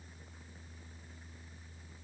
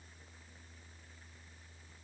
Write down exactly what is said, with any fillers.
(no speech)